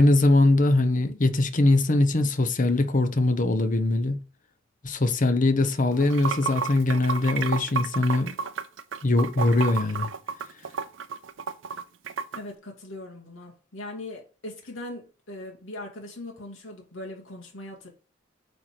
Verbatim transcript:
Aynı zamanda hani yetişkin insan için sosyallik ortamı da olabilmeli. Sosyalliği de sağlayamıyorsa zaten genelde o iş insanı yo- yoruyor yani. Evet, katılıyorum buna. Yani eskiden e, bir arkadaşımla konuşuyorduk, böyle bir konuşmayı hatır-